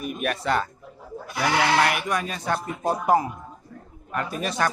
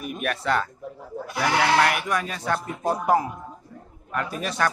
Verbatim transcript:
biasa. Dan yang naik itu hanya sapi potong. Artinya sapi